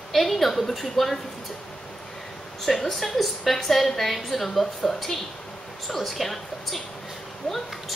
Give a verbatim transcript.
any number between one and fifty-two. So let's take this backside of nine to the number thirteen. So let's count thirteen. one,